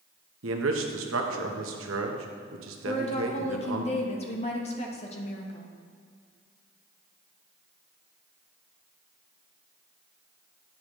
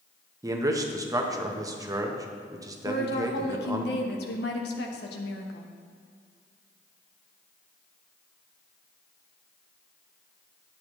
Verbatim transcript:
He enriched the structure of his church, which is Were it our dedicated holy and King un- David's, we might expect such a miracle.